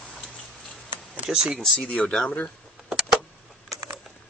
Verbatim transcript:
And just so you can see the odometer,